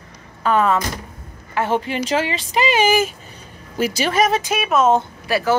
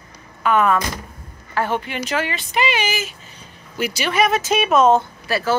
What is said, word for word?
Um, I hope you enjoy your stay. We do have a table that goes